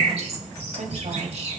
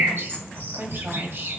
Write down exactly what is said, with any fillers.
Just go try it.